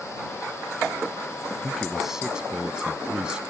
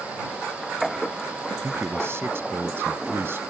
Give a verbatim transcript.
I think it was six bullets and three